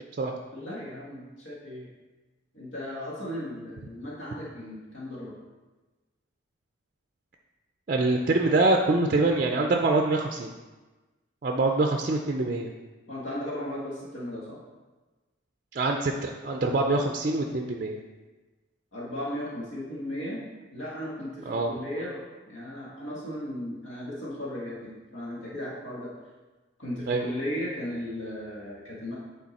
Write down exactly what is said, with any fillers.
بصراحة. لا يا عم، انت شايف ايه؟ انت اصلا ال- المادة عندك من كام درجة؟ الترم ده كله تقريبا يعني عندي أربع مواد مية وخمسين، أربع مواد مية وخمسين واتنين ب مية. هو انت عندك اربع مواد بس الترم ده، صح؟ عندي ستة، عندي أربعة مية وخمسين واتنين ب مية. اربعة مية وخمسين اتنين مية. لا انا كنت في اه. الكلية، يعني انا انا اصلا انا لسه متخرج يا ابني، فانت اكيد عارف الحوار ده. كنت في أيوه. الكلية كان ال كانت المادة